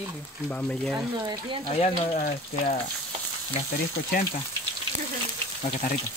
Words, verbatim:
Va, me llega. Allá no, este, a, el asterisco ochenta. Porque está rico.